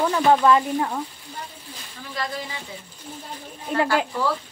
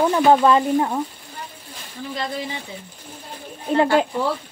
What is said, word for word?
Oh, nababali na, oh. Anong gagawin natin? Ilagay.